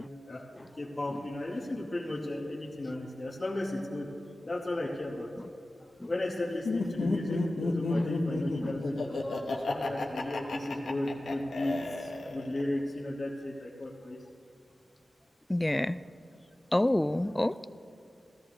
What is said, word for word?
Uh, K-pop, you know, I listen to pretty much uh, anything honestly, as long as it's good. That's all I care about. When I start listening to the music, it doesn't matter if I know the language or not. As long as I hear this is good, good beats, good lyrics, you know, that's it. I call praise. Yeah. Oh, oh.